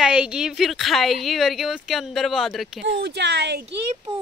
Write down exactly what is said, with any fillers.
आएगी फिर खाएगी करके उसके अंदर बांध रखे। पूजा आएगी।